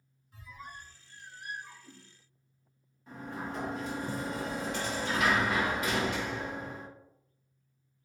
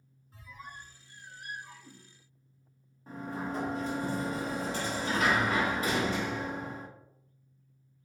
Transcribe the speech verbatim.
(no speech)